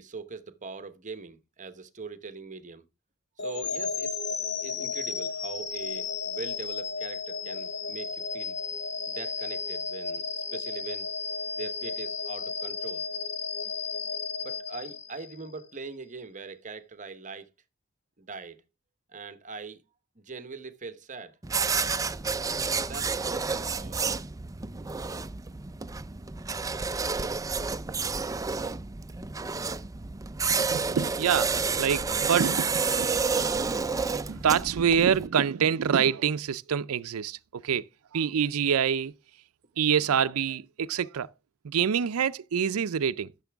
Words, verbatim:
showcase the power of gaming as a storytelling medium. So yes, it's, it's incredible how a well-developed character can make you feel that connected when, especially when their fate is out of control. But I I remember playing a game where a character I liked died, and I genuinely felt sad. So that's how it is. Yeah, like, but that's where content writing system exists. Okay, pegi, esrb, etc. Gaming has easy rating.